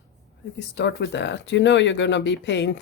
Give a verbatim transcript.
If you start with that, you know you're gonna be paint